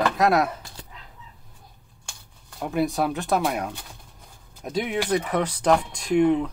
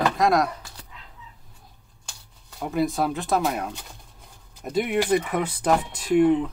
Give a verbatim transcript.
I'm kind of opening some just on my own. I do usually post stuff to